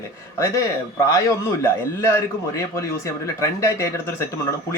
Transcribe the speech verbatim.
അതായത് പ്രായമൊന്നുമില്ല, എല്ലാവർക്കും ഒരേപോലെ യൂസ് ചെയ്യാൻ പറ്റില്ല. ട്രെൻഡായിട്ട് ഏറ്റെടുത്തൊരു സെറ്റ് മുണ്ടാണ് പുളി